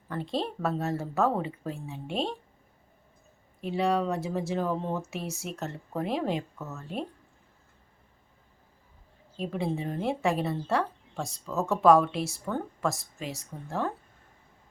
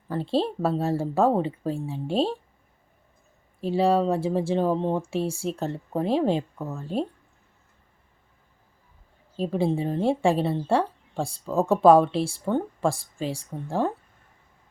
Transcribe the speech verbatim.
మనకి బంగాళదుంప ఉడికిపోయిందండి. ఇలా మధ్య మధ్యలో మూత తీసి కలుపుకొని వేపుకోవాలి. ఇప్పుడు ఇందులోని తగినంత పసుపు, ఒక పావు టీ స్పూన్ పసుపు వేసుకుందాం.